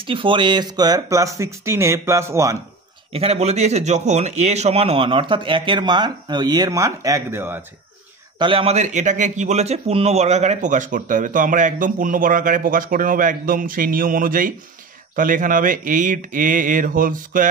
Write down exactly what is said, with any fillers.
Sixty four এ square plus sixteen এ plus one. এখানে বলে দিয়েছে যখন এ সমান ওয়ান, অর্থাৎ একের মান এর মান এক দেওয়া আছে, তাহলে আমাদের এটাকে কি বলেছে পূর্ণ বর্গাকারে প্রকাশ করতে হবে। তো আমরা একদম পূর্ণ বর্গাকারে প্রকাশ করে নেবো একদম সেই নিয়ম অনুযায়ী। তাহলে এখানে হবে এইট এ এর হোল স্কোয়ার